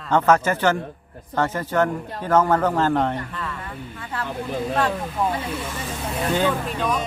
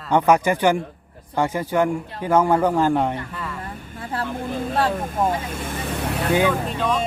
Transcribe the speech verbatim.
เอาฝากเชิญชวนฝากเชิญชวนพี่น้องมาร่วมงานหน่อยมาทำบุญบ้านกอกๆที่พี่น้อง